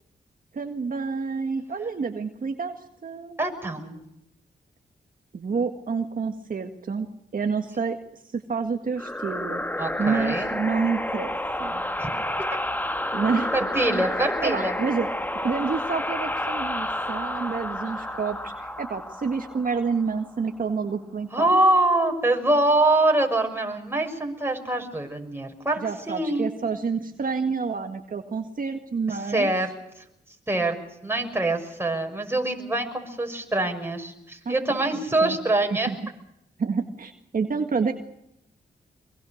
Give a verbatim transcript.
Também. Olha, ainda bem que ligaste. Então, Vou a um concerto. Eu não sei se faz o teu estilo, ok. mas não me interessa. Mas, Partilha, partilha. mas é, podemos ir só pela questão do som, bebes uns copos. Epá, tu sabias que o Marilyn Manson, aquele maluco bem cá, Oh, adoro, adoro Marilyn Manson. Estás estás doida, mulher? Claro que já sabes que é sim. só gente estranha lá naquele concerto, mas. Certo, certo, não interessa. Mas eu lido bem com pessoas estranhas. Eu Ok, também sou pronto. estranha. Então, pronto, é